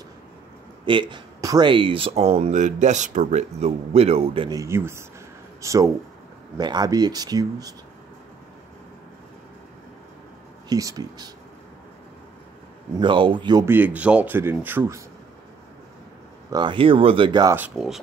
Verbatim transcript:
It preys on the desperate, the widowed, and the youth. So, may I be excused? He speaks. No, you'll be exalted in truth. Now, here were the Gospels.